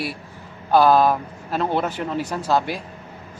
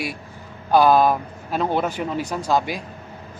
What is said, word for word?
Uh, anong oras yun, Onisan, sabi?